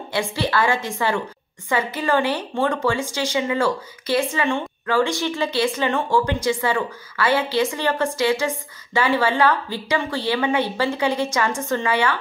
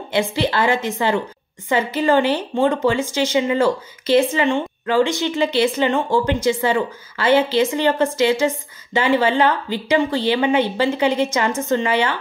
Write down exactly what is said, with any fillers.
SP ఆరా తీశారు. సర్కిల్లోనే మూడు police స్టేషన్లలో కేసులను రౌడీ షీట్ల కేసులను ఓపెన్ చేశారు. ఆయా కేసుల యొక్క స్టేటస్, దానివల్ల విక్టిమ్కు ఏమన్నా ఇబ్బంది కలిగే ఛాన్సెస్ ఉన్నాయా